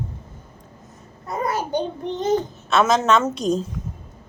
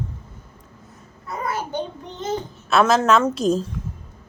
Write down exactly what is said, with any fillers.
আমার নাম কি?